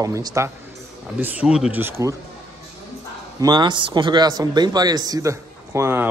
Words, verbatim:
Realmente está absurdo de escuro. Mas configuração bem parecida com a